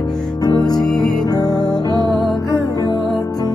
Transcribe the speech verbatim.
तो जीना आ गया।